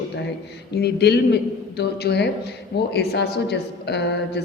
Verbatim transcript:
होता है, यानी दिल में तो जो है वो एहसास व